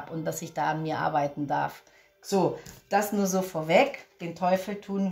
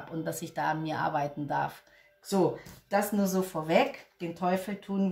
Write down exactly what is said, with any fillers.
und dass ich da an mir arbeiten darf. So, das nur so vorweg. Den Teufel tun